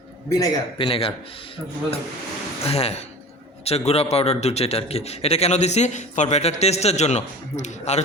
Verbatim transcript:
Vinegar vinegar হ্যাঁ আচ্ছা গুঁড়া পাউডার দুধ যেটা আর কি, এটা কেন দিছি? ফর বেটার টেস্টের জন্য। আর